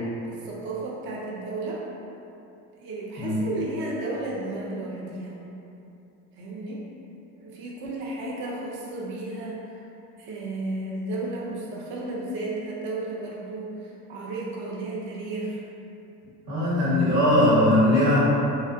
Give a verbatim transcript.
الثقافة بتاعة الدولة. آآ باحس إن هي دولة لو لوحديها، فاهمني؟ في كل حاجة خاصة بيها، آآ دولة مستقلة بذاتها، دولة برضه عريقة ليها تاريخ. اه يعني اه يعني ليها